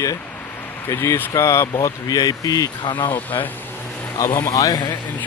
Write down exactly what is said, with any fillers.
ये कि जी इसका बहुत वीआईपी खाना होता है। अब हम आए हैं इन